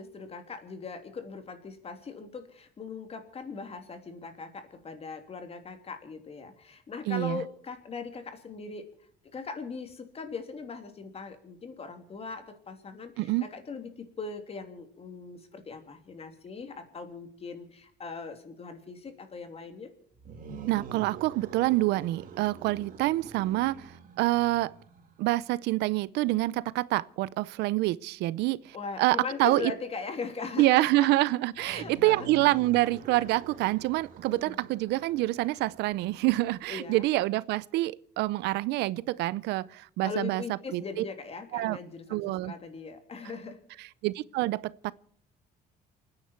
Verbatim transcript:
justru Kakak juga ikut berpartisipasi untuk mengungkapkan bahasa cinta Kakak kepada keluarga Kakak gitu ya. Nah Iya. kalau Kak dari Kakak sendiri, Kakak lebih suka biasanya bahasa cinta mungkin ke orang tua atau ke pasangan, Mhm. Kakak itu lebih tipe ke yang, mmm, seperti apa? Yang ngasih atau mungkin, eee, sentuhan fisik atau yang lainnya? Nah, kalau aku kebetulan dua nih, eee, quality time sama, eee, bahasa cintanya itu dengan kata-kata, word of language. Jadi, Wah, eee, aku romantis tahu it berarti Kak ya, Kakak? iya, itu yang Heeh. hilang dari keluarga aku kan, cuman kebetulan aku juga kan jurusannya sastra nih. Jadi Iya. ya udah pasti, eee, mengarahnya ya gitu kan, ke Oh, lebih bahasa-bahasa puitis puitis jadinya Kak ya, iya, karena jurusan betul. sastra tadi ya. Jadi kalau dapet pat